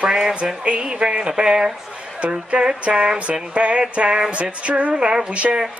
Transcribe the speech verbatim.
friends and even a bear. Through good times and bad times, it's true love we share.